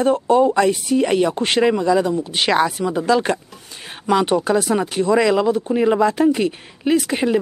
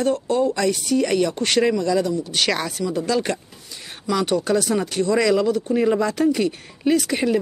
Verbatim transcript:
O I C ayaa ku shiray magaalada Muqdisho caasimada dalka maanta oo kala sanadkii hore ee labada kun iyo labaatan liiska